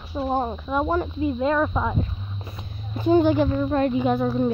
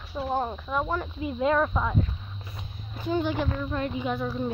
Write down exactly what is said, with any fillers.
so long because I want it to be verified. It seems like I've verified you guys are going to be